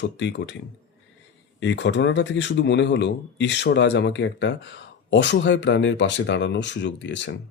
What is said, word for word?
সত্যিই কঠিন। এই ঘটনাটা থেকে শুধু মনে হলো ঈশ্বর আজ আমাকে একটা অসহায় প্রাণের পাশে দাঁড়ানোর সুযোগ দিয়েছেন।